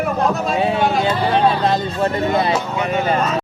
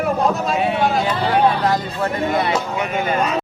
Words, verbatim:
போட்டு